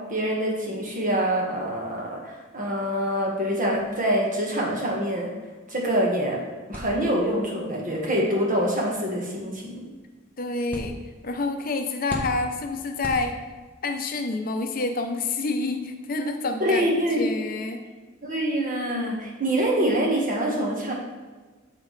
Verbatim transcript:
别人的情绪啊，呃呃，比如讲在职场上面，这个也很有用处，感觉可以读懂上司的心情。对，然后可以知道他是不是在暗示你某一些东西的那种感对对觉。对啦，你嘞你嘞，你想要什么唱？